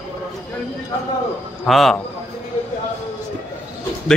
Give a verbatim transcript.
हाँ